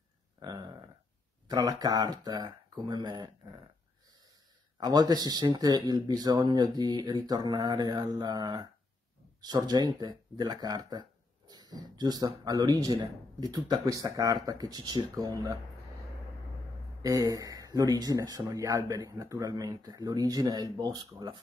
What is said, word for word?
eh, tra la carta come me, eh, a volte si sente il bisogno di ritornare alla sorgente della carta, giusto? All'origine di tutta questa carta che ci circonda. E l'origine sono gli alberi, naturalmente. L'origine è il bosco, la